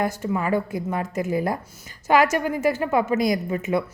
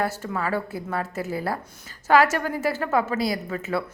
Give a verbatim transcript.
ಅಷ್ಟು ಮಾಡೋಕ್ಕೆ ಇದು ಮಾಡ್ತಿರ್ಲಿಲ್ಲ. ಸೊ ಆಚೆ ಬಂದಿದ ತಕ್ಷಣ ಪಾಪಣಿ ಎದ್ಬಿಟ್ಲು.